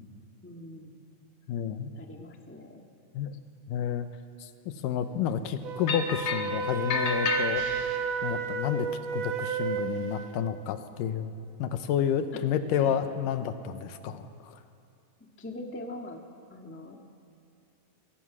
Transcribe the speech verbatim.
うん、えーありますね。えーその、なんかキックボクシングを始めようと思った。なんでキックボクシングになったのかっていう、なんかそういう決め手は何だったんですか？決め手は、あの、